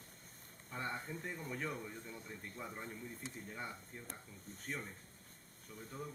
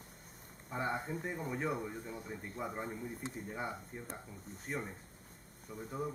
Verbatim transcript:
Para gente como yo, yo tengo treinta y cuatro años, muy difícil llegar a ciertas conclusiones, sobre todo